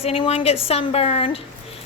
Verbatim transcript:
Anyone get sunburned?